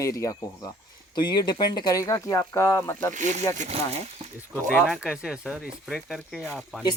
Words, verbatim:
Area को होगा। तो ये डिपेंड करेगा कि आपका मतलब एरिया कितना है। इसको तो देना कैसे है सर, स्प्रे करके या पानी?